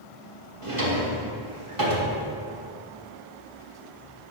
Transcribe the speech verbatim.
(no speech)